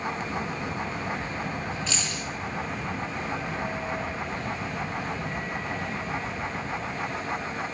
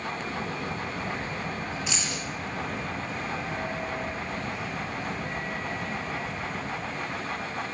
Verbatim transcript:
(no speech)